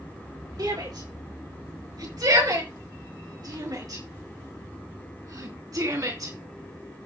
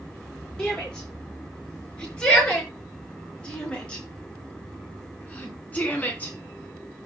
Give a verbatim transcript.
Damn it! Damn it! Damn it! Damn it!